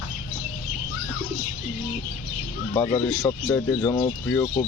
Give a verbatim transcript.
বাজারের সবচাইতে জনপ্রিয় কবি